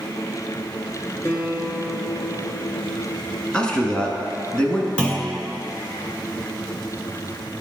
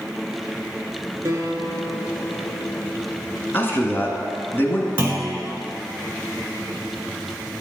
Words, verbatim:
After that, they went